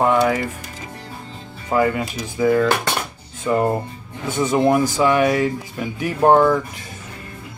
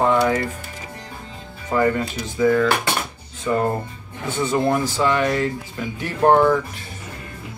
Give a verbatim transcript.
five, five inches there. So this is the one side, it's been debarked.